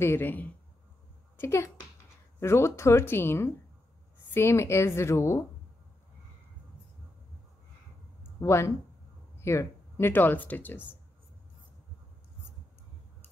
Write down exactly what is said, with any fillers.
दे रहे हैं, ठीक है। रो thirteen same as row one, here knit all stitches.